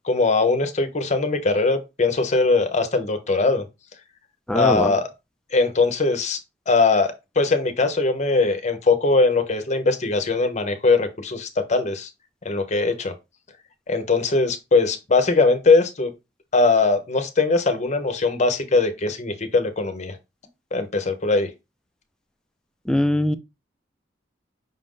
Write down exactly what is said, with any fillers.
como aún estoy cursando mi carrera, pienso hacer hasta el doctorado. Ah, wow. Ah, entonces, ah, pues en mi caso yo me enfoco en lo que es la investigación del manejo de recursos estatales, en lo que he hecho. Entonces, pues básicamente esto, ah, no sé si tengas alguna noción básica de qué significa la economía, para empezar por ahí. Mm,